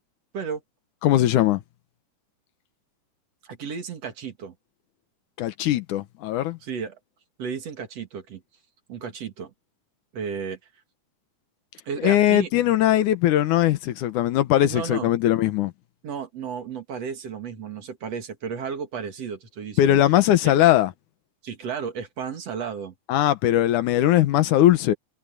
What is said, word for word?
Pero ¿Cómo se llama? aquí le dicen cachito. Cachito. A ver. Sí, le dicen cachito aquí. Un cachito. Eh, eh, Eh, aquí, tiene un aire, pero no es exactamente, no parece no, no, exactamente lo mismo. no, no, no parece lo mismo, no se parece, pero es algo parecido, te estoy Pero la diciendo. masa es salada. Sí, claro, es pan salado. Ah, pero la medialuna es masa dulce.